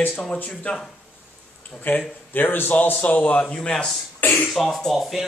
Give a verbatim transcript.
based on what you've done. Okay? There is also uh, UMass softball fan